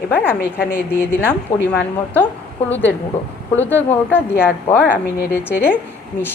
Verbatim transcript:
এবার আমি এখানে দিয়ে দিলাম পরিমাণ মতো হলুদের গুঁড়ো। হলুদের গুঁড়োটা দেওয়ার পর আমি নেড়ে চেড়ে মিশিয়ে